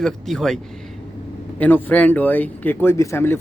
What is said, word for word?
વ્યક્તિ હોય, એનો ફ્રેન્ડ હોય કે કોઈ બી ફેમિલી